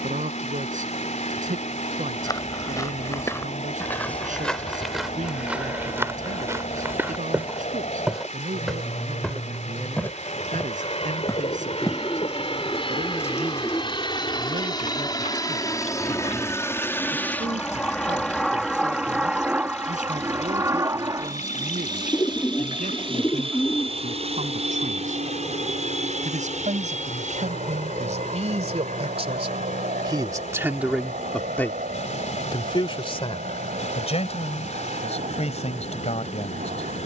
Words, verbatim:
but afterwards to take flight with only use of one motor car shows the supreme lack of intelligence with our troops when they have nothing about the enemy. That is empty support. But in the meantime, knowing to what attempts to be made, the full control of the assault range, we shall have water and grass nearby, and get our vehicle to a clump of trees. It is plays that the campaign is easy of access, he is tendering a bait. Confucius said, "A gentleman has three things to guard against: